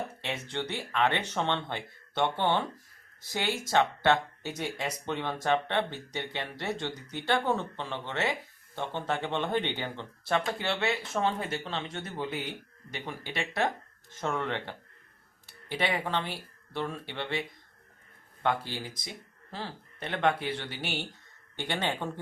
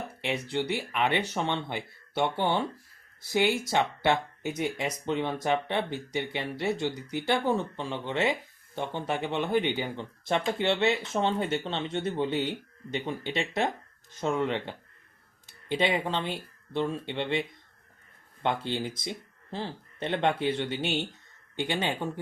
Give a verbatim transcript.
S যদি আর এর সমান হয় তখন সেই চাপটা, এই যে এস পরিমাণ চাপটা বৃত্তের কেন্দ্রে যদি থিটা কোণ উৎপন্ন করে তখন তাকে বলা হয় রেডিয়ান কোণ। চাপটা কিভাবে সমান হয় দেখুন, আমি যদি বলি, দেখুন এটা একটা সরল রেখা, এটাকে এখন আমি ধরুন এভাবে বাঁকিয়ে নিচ্ছি। হুম তাহলে বাঁকিয়ে যদি নিই এখানে এখন